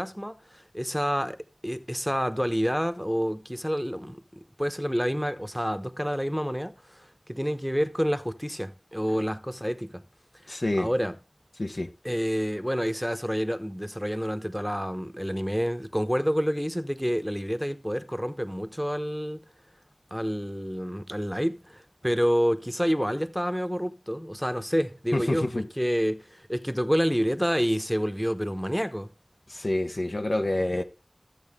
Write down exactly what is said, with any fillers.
asma, esa, e- esa dualidad, o quizás puede ser la, la misma, o sea, dos caras de la misma moneda, que tienen que ver con la justicia o las cosas éticas. Sí, Ahora, sí, sí. eh, bueno, ahí se va desarrollar- desarrollando durante toda la, el anime. Concuerdo con lo que dices de que la libreta y el poder corrompen mucho al, al, al Light, pero quizá igual ya estaba medio corrupto. O sea, no sé, digo yo, es que, es que tocó la libreta y se volvió pero un maníaco. Sí, sí, yo creo que